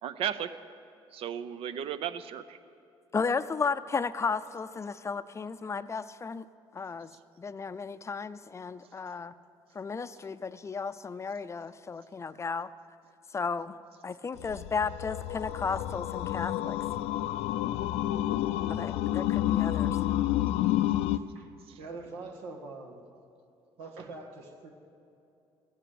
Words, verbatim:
aren't Catholic, so they go to a Baptist church. Well, there's a lot of Pentecostals in the Philippines. My best friend uh, has been there many times and uh, for ministry, but he also married a Filipino gal. So I think there's Baptists, Pentecostals, and Catholics. But I, there could be others. Yeah, there's lots of, uh, lots of Baptist